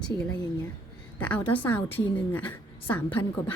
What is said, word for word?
ฉี่อะไรอย่างเงี้ยแต่อัลตราซาวด์ทีนึงอะสามพันกว่าบาท